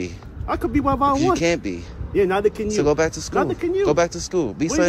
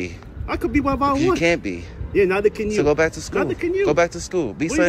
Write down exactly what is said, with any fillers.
I could be without one. You can't be. Yeah, neither can you. So go back to school. Neither can you. Go back to school. Be